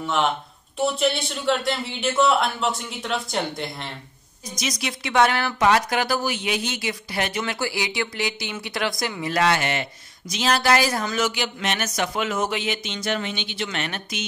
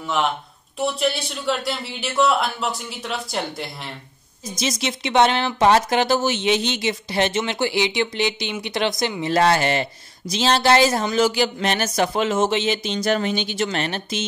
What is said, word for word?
तो चलिए शुरू करते हैं वीडियो को, अनबॉक्सिंग की तरफ चलते हैं। जिस गिफ्ट के बारे में मैं बात कर रहा था वो यही गिफ्ट है जो मेरे को एटीओ प्ले टीम की तरफ से मिला है। जी हाँ गाइज, हम लोग की अब मेहनत सफल हो गई है। तीन चार महीने की जो मेहनत थी